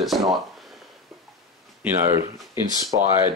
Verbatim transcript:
It's not, you know, inspired